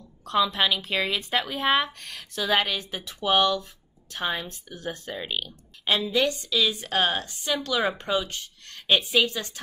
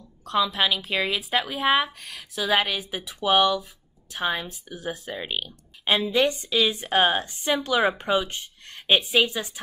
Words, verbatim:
compounding periods that we have. So that is the twelve times the thirty. And this is a simpler approach. It saves us time.